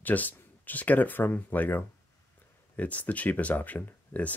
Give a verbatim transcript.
just just get it from Lego. It's the cheapest option. It's